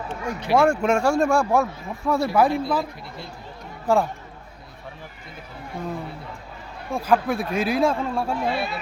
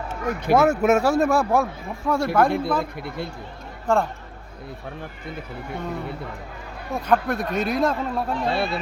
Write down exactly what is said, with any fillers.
বল গোলের কাজ নেই বল সবসময় বাইরে মার কারা খাট পেতে খেয়ে না এখন না